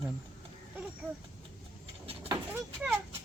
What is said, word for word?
Yan.